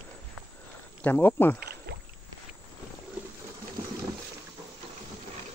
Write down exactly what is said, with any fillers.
Chàm úp mà.